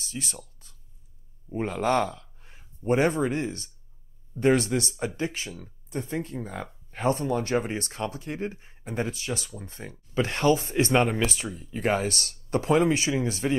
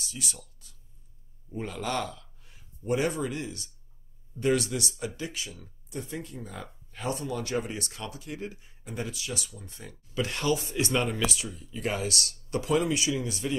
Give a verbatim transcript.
sea salt, ooh la la, whatever it is, there's this addiction to thinking that health and longevity is complicated and that it's just one thing. But health is not a mystery, you guys. The point of me shooting this video